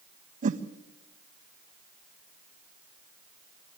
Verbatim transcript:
(no speech)